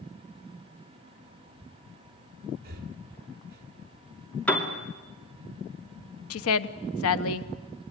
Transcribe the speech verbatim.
she said sadly.